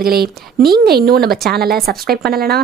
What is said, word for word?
நீங்க இன்னும் நம்ம சேனலை சப்ஸ்கிரைப் பண்ணலனா